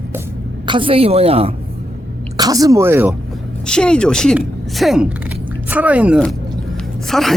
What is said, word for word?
카스생이 뭐냐? 카스 뭐예요? 신이죠. 신, 생, 살아있는, 살아